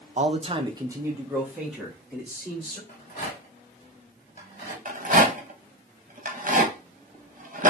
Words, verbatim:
All the time it continued to grow fainter, and it seemed